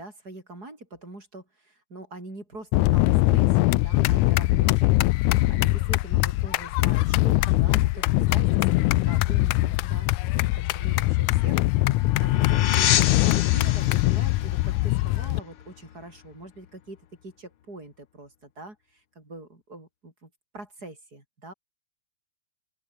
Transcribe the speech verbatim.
да, своей команде, потому что, ну, они не просто так в стрессе, да, они работают, они действительно готовы сделать что-то, да, готовы сдать за своих да, умных, да, очень всех. И вот это определять, и вот как ты сказала, вот очень хорошо, может быть, какие-то такие чекпоинты просто, да, как бы в, в- в процессе, да.